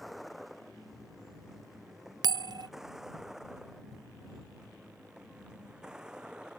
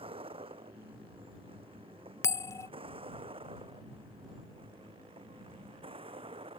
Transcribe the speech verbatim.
(no speech)